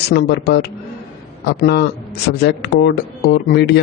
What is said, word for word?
इस नंबर पर अपना सब्जेक्ट कोड और मीडियम